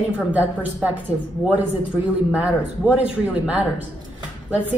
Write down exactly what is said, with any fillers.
From that perspective, what is it really matters? What is really matters? Let's see